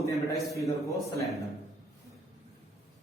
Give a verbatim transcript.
बेटा इस फिगर को सिलेंडर